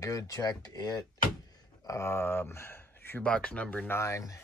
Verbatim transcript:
Good, checked it. Um, shoebox number nine